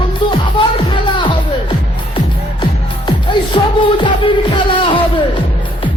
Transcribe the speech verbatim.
আবার খেলা হবে, এই সবুজ আবির খেলা হবে।